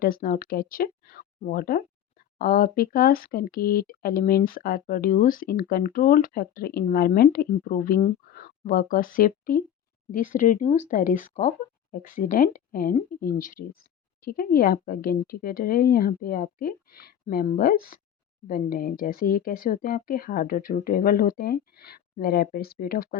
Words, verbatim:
does not catch water, or because concrete elements are produced in controlled factory environment, improving worker safety. This reduce the risk of accident and injuries. ठीक है, ये आपका indicator है, यहाँ पे आपके members बन रहे हैं। जैसे ये कैसे होते हैं, आपके हार्ड रोटेबल होते हैं, रैपिड स्पीड ऑफ